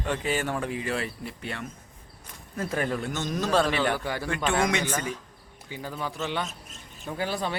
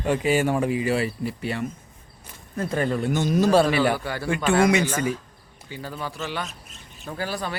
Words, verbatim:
Okay, നമ്മുടെ video wind up ചെയ്യാം. ഇന്ന് ഇത്രയല്ലേ ഉള്ളൂ, ഇന്നൊന്നും പറഞ്ഞില്ല. ടു മിനിറ്റ്സിൽ. പിന്നെ അത് മാത്രമല്ല നമുക്ക് നല്ല സമയം